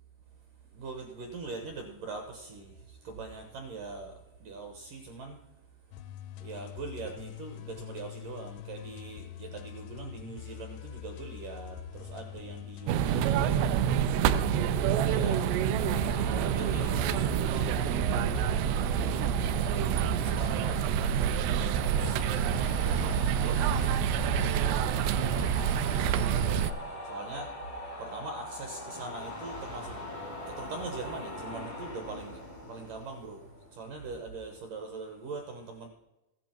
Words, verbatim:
gue gue tuh ngeliatnya ada beberapa sih, kebanyakan ya di Aussie, cuman ya gue liatnya itu gak cuma di Aussie doang, kayak di ya tadi gue bilang di New Zealand itu juga gue lihat, terus ada yang di soalnya pertama akses ke sana itu termasuk terutama Jerman ya, Jerman itu udah paling paling gampang bro, soalnya ada ada saudara-saudara gue, teman-teman